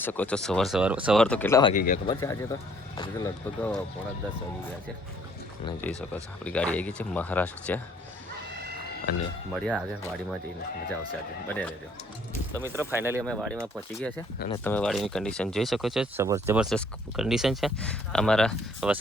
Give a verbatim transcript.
શકો છો સવાર સવાર સવાર તો કેટલા વાગી ગયા ખબર છે આજે તો આજે તો લગભગ પોણા દસ વાગી ગયા છે અને જોઈ શકો છો આપણી ગાડી આવી ગઈ છે મહારાષ્ટ્ર છે અને મળ્યા આગળ વાડીમાં જઈને મજા આવશે આજે બને રહેજો. તો મિત્રો ફાઇનલી અમે વાડીમાં પહોંચી ગયા છે અને તમે વાડીની કન્ડિશન જોઈ શકો છો. જબરજસ્ત કન્ડિશન છે. અમારા